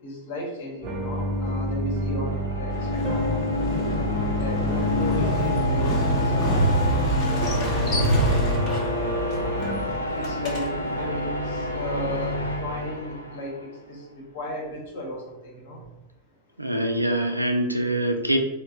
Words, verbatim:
is life changing, you know, uh, that we see on uh, Instagram, that uh, COVID nineteen is uh, is like, I mean, it's uh, joining, like it's this required ritual or something, you know. Uh, yeah, and uh,